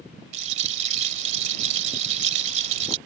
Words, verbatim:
(no speech)